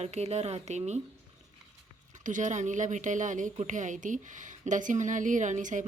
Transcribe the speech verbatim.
द्वारकेला राहते मी. तुझ्या राणीला भेटायला आले, कुठे आहे ती? दासी म्हणाली, राणीसाहेब